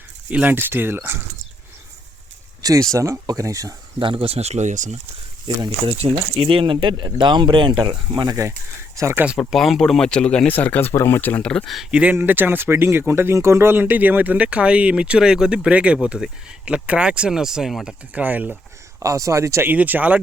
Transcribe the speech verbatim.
ఇలాంటి స్టేజ్లో చూపిస్తాను, ఒక నిమిషం. దానికోసమే స్లో చేస్తాను. ఇదండి ఇక్కడ వచ్చిందా, ఇది ఏంటంటే డాంబ్రే అంటారు మనకి, సర్కాస్పురం పాంపొడి మచ్చలు కానీ సర్కాస్పురం మచ్చలు అంటారు. ఇదేంటంటే చాలా స్ప్రెడ్డింగ్ ఎక్కువ ఉంటుంది. ఇంకొన్ని రోజులు అంటే ఇది ఏమవుతుందంటే కాయ మెచ్యూర్ అయ్యే కొద్దీ బ్రేక్ అయిపోతుంది, ఇట్లా క్రాక్స్ అన్నీ వస్తాయి అన్నమాట కాయల్లో. సో అది ఇది చాలా